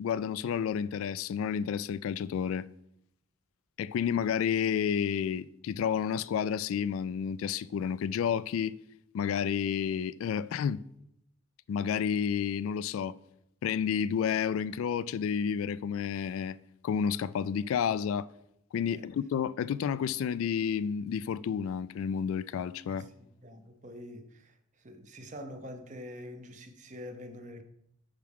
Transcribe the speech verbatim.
guardano solo al loro interesse, non all'interesse del calciatore. E quindi magari ti trovano una squadra, sì, ma non ti assicurano che giochi, magari, eh, magari non lo so, prendi due euro in croce, devi vivere come, come uno scappato di casa. Quindi è tutto- è tutta una questione di, di fortuna anche nel mondo del calcio, eh. Sì, chiaro. Poi se- si sanno quante ingiustizie vengono